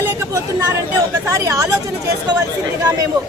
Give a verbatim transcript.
లేకపోతున్నారంటే ఒకసారి ఆలోచన చేసుకోవాల్సిందిగా మేము